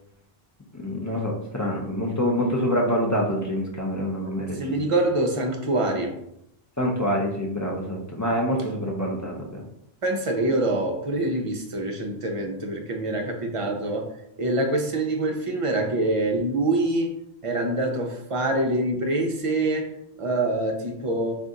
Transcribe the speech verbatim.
Non lo so, strano, molto, molto sopravvalutato James Cameron come Se mi regista. ricordo Sanctuary, Santuari, sì, bravo, esatto, ma è molto sopravvalutato, però. pensa che io l'ho pure rivisto recentemente perché mi era capitato e la questione di quel film era che lui era andato a fare le riprese eh, tipo